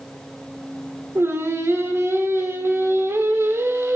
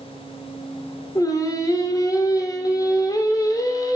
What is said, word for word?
(no speech)